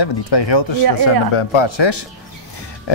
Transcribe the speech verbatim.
Die twee grootte, ja, dat zijn ja. er bij een paard zes.